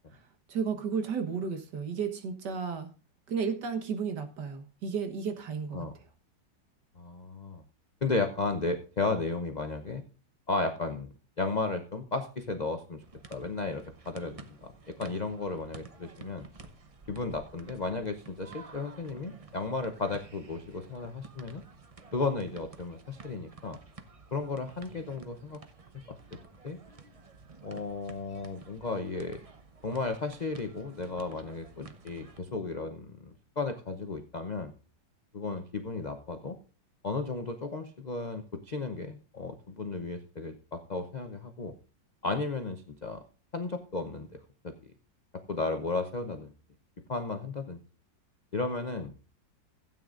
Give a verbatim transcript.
제가 그걸 잘 모르겠어요. 이게 진짜 그냥 일단 기분이 나빠요. 이게 이게 다인 것 어. 같아요. 아. 근데 약간 내 대화 내용이 만약에 아 약간 "양말을 좀 바스킷에 넣었으면 좋겠다. 맨날 이렇게 바닥에 둔다." 약간 이런 거를 만약에 들으시면 기분 나쁜데 만약에 진짜 실제 선생님이 양말을 바닥에 놓으시고 생활을 하시면은 그거는 이제 어떻게 보면 사실이니까 그런 거를 한 개 정도 생각해 봤을 때 어 뭔가 이게 정말 사실이고 내가 만약에 꾸준히 계속 이런 습관을 가지고 있다면 그거는 기분이 나빠도 어느 정도 쪼금씩은 고치는 게 어 두 분을 위해서 되게 맞다고 생각을 하고 아니면은 진짜 한 적도 없는데 갑자기 자꾸 나를 몰아세운다든지 비판만 한다든지 이러면은